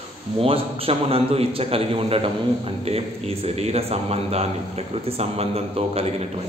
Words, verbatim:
మోక్షమునందు ఇచ్చ కలిగి ఉండటము అంటే ఈ శరీర సంబంధాన్ని ప్రకృతి సంబంధంతో కలిగినటువంటి